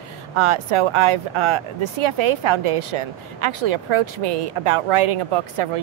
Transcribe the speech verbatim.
Uh, so I've, uh, the C F A Foundation actually approached me about writing a book several